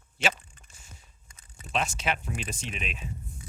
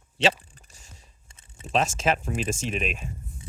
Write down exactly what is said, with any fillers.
Yep. Last cat for me to see today.